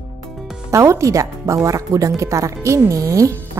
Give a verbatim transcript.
Tahu tidak bahwa rak gudang kita rak ini